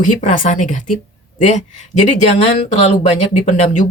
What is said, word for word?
perasaan negatif ya. Jadi jangan terlalu banyak dipendam juga